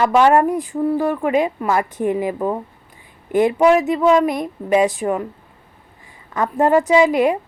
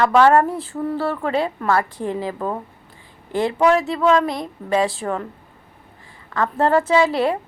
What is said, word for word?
আবার আমি সুন্দর করে মাখিয়ে নেব। এরপরে দিব আমি বেসন। আপনারা চাইলে